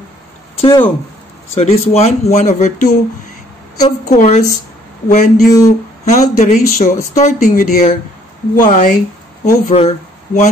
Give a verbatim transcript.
two. So this one, one over two. Of course, when you have the ratio starting with here, y over one